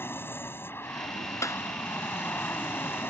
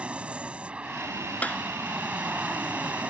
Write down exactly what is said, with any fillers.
(no speech)